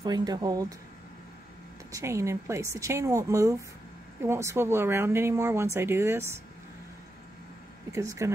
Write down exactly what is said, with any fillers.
going to hold the chain in place. The chain won't move. It won't swivel around anymore once I do this, because it's going to